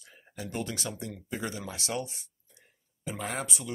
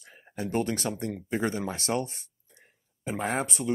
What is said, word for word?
and building something bigger than myself. And my absolute